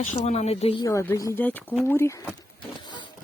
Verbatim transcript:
Що вона не доїла, доїдять курі.